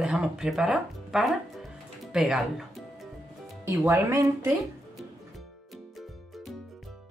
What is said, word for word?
Dejamos preparar para pegarlo. Igualmente